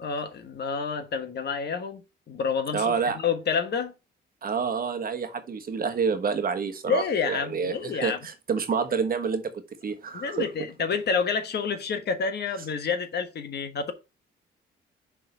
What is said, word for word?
اه ما انت من الجماعه اياهم برمضان اه صبحي لا. والكلام ده. اه اه انا اي حد بيسيب الاهلي بقلب عليه ليه الصراحه يا عم يعني. ليه يا عم؟ انت مش مقدر النعمه اللي انت كنت فيها. نعمة إيه؟ طب انت لو جالك شغل في شركه تانية بزياده ألف جنيه هتروح؟